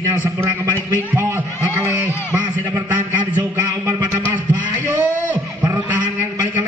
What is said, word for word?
yang sempurna kembali quick ball kali masih dapat pertahankan di Zoga Umar pada Mas Bayu pertahankan kembali ke